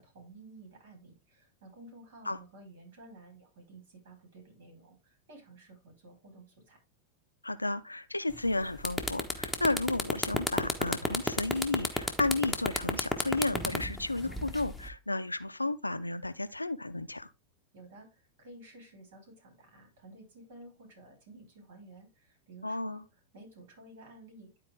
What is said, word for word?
同音译的案例。那公众号呢和语言专栏也会定期发布对比内容，非常适合做互动素材。好的，这些资源很丰富。那如果我们想把名词寓意、案例做成小推荐或者是趣味互动，那有什么方法能让大家参与感更强？有的，可以试试小组抢答、团队积分或者情景剧还原。比如说，每组抽一个案例，